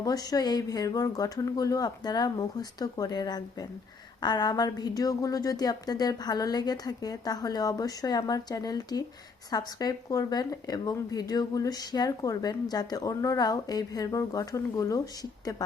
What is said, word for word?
অবশ্যই এই ভেরবর গঠনগুলো আপনারা মুখস্থ করে রাখবেন। আর আমার ভিডিওগুলো যদি আপনাদের ভালো লেগে থাকে তাহলে অবশ্যই আমার চ্যানেলটি সাবস্ক্রাইব করবেন এবং ভিডিওগুলো শেয়ার করবেন যাতে অন্যরাও এই ভেরবর গঠনগুলো শিখতে পারে।